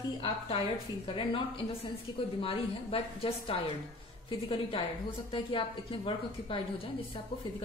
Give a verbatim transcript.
कि आप tired feel कर रहे हैं, नॉट इन द सेंस कि कोई बीमारी है, but just tired, physically tired. हो सकता है कि आप इतने वर्क ऑक्यूपाइड हो जाएं जिससे आपको फिजिकल